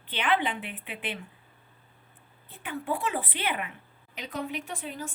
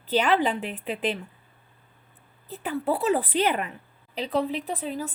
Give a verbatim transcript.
que hablan de este tema. Y tampoco lo cierran. El conflicto se vino